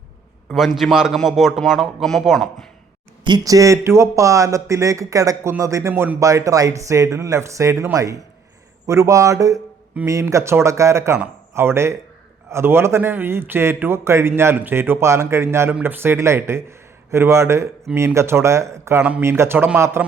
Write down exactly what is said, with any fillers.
വഞ്ചി മാർഗമോ ബോട്ട് മാർഗമോ പോകണം. ഈ ചേറ്റുവ പാലത്തിലേക്ക് കിടക്കുന്നതിന് മുൻപായിട്ട് റൈറ്റ് സൈഡിലും ലെഫ്റ്റ് സൈഡിലുമായി ഒരുപാട് മീൻ കച്ചവടക്കാരെ കാണാം അവിടെ. അതുപോലെ തന്നെ ഈ ചേറ്റുവ കഴിഞ്ഞാലും ചേറ്റുവ പാലം കഴിഞ്ഞാലും ലെഫ്റ്റ് സൈഡിലായിട്ട് ഒരുപാട് മീൻ കച്ചവടം കാണാം. മീൻ കച്ചവടം മാത്രം